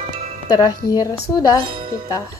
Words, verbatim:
Terakhir sudah kita